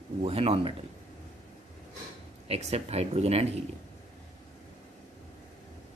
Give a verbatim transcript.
वो है non metal, accept hydrogen and helium.